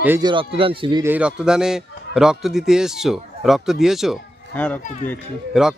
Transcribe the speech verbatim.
এই যে রক্তদান শিবির, এই রক্তদানে রক্ত দিতে এসছো, রক্ত দিয়েছো? হ্যাঁ রক্ত দিয়েছি। রক্ত